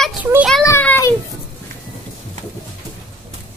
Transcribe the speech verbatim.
Catch me alive!